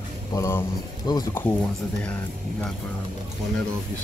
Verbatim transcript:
But um, what was the cool ones that they had? You got um, Cornetto if you